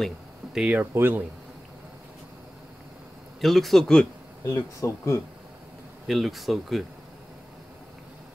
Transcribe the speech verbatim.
They are boiling. It looks so good. It looks so good. It looks so good.